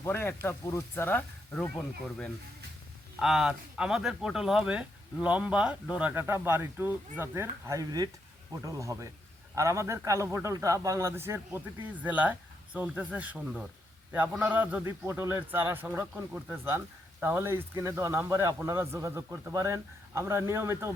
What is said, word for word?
পরে একটা পুরুষ চারা রোপণ করবেন। আর আমাদের পটল হবে লম্বা ডোরাকাটা বাড়িটু জাতের হাইব্রিড পটল হবে। আর আমাদের কালো পটলটা বাংলাদেশের প্রতিটি জেলায় চলতেছে সুন্দর। তো আপনারা যদি পটলের চারা সংরক্ষণ করতে চান তাহলে স্ক্রিনে দেওয়া নাম্বারে আপনারা যোগাযোগ করতে পারেন। আমরা নিয়মিত